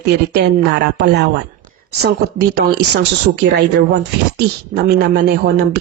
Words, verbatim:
Tiriten, Nara, Palawan. Sangkot dito ang isang Suzuki Rider one fifty na minamaneho ng